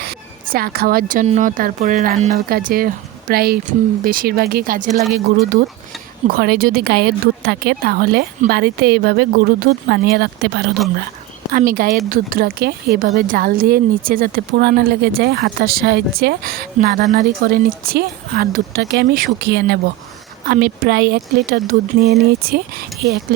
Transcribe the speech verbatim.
চা খাওয়ার জন্য, তারপরে রান্নার কাজে প্রায় বেশিরভাগই কাজে লাগে গরু দুধ। ঘরে যদি গায়ের দুধ থাকে তাহলে বাড়িতে এইভাবে গরু দুধ বানিয়ে রাখতে পারো তোমরা। আমি গায়ের দুধটাকে এইভাবে জাল দিয়ে নিচে যাতে পোড়া না লেগে যায় হাতার সাহায্যে নাড়ানাড়ি করে নিচ্ছি, আর দুধটাকে আমি শুকিয়ে নেব। আমি প্রায় এক লিটার দুধ নিয়ে নিয়েছি। এই এক